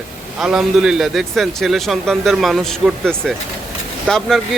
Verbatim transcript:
আলহামদুলিল্লাহ, দেখছেন ছেলে সন্তানদের মানুষ করতেছে। তা আপনার কি